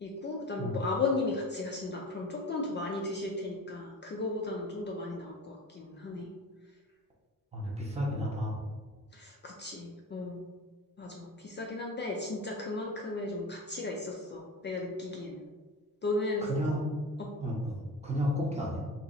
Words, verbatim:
이고 그다음에 뭐 아버님이 같이 가신다 그럼 쪼끔 더 많이 드실 테니까 그거보다는 좀 더 많이 나올 것 같긴 하네. 아, 근데 비싸긴 하다. 그치. 어. 맞아. 비싸긴 한데 진짜 그만큼의 좀 가치가 있었어, 내가 느끼기에는. 너는 어 그냥, 어 응, 응. 그냥 꽃게 아니야?